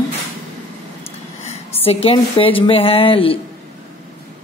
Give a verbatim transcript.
second page में है